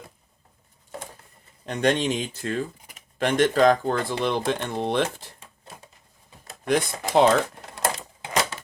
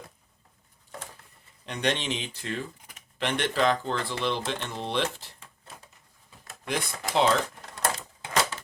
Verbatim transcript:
And then you need to bend it backwards a little bit and lift this part